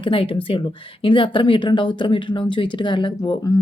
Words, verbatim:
ക്കുന്ന ഐറ്റംസേ ഉള്ളൂ. ഇനി ഇത് അത്ര മീറ്റർ ഉണ്ടാവും ഇത്ര മീറ്റർ ഉണ്ടാവും എന്ന് ചോദിച്ചിട്ട് കാര്യമില്ല.